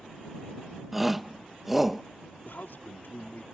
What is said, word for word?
Ah! Oh! The husband whom we